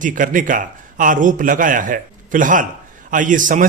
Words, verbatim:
करने का आरोप लगाया है। फिलहाल आइए समझ